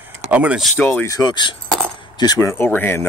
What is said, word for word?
I'm going to install these hooks just with an overhand